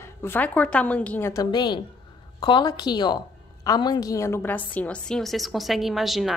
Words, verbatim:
Vai cortar a manguinha também? Cola aqui, ó, a manguinha no bracinho, assim, vocês conseguem imaginar